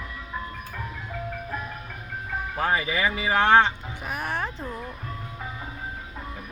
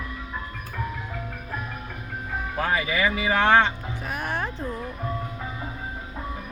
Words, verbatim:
ป้ายแดงนี่ละสาธุ